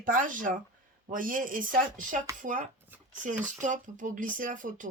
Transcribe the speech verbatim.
page, vous voyez, et ça, chaque fois, c'est un stop pour glisser la photo.